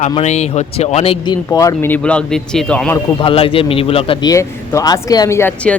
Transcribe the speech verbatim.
আমি হচ্ছে অনেক দিন পর মিনি ব্লগ দিচ্ছি, তো আমার খুব ভালো লাগছে মিনি ব্লগটা দিয়ে। তো আজকে আমি যাচ্ছি